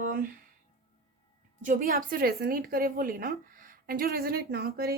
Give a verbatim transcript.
जो भी आपसे रेजोनेट करे वो लेना, एंड जो रेजोनेट ना करे